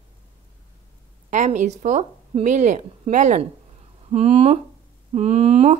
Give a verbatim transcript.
M is for melon. melon. M, m.